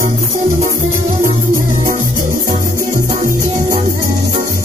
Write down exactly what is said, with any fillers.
(no speech)